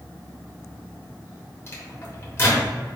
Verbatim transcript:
(no speech)